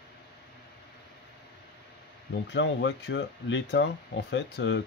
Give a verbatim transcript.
Donc là on voit que l'étain, en fait, euh,